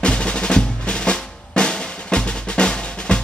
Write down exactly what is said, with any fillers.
(no speech)